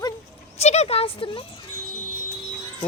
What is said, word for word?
మంచిగా కాస్తున్నాయి.